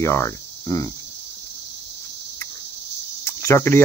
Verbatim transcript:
yard. Mm. Chuckity